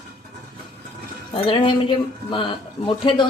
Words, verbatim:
साधारण हे म्हणजे मोठे दोन